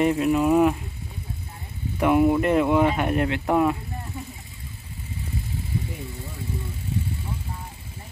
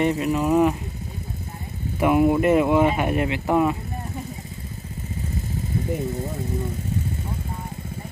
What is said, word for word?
phải nó tao ngủ đây là hai giờ phải to